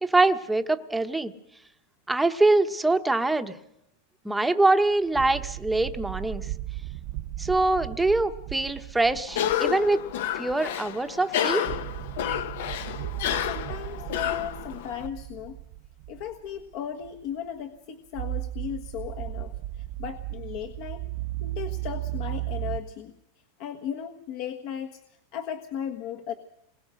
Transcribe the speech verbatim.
if I wake up early. I feel so tired. My body likes late mornings. So, do you feel fresh even with fewer hours of sleep? Sometimes yes, sometimes no. If I sleep early, even at like six hours feels so enough. But late night disturbs my energy. And you know, late nights affects my mood a lot.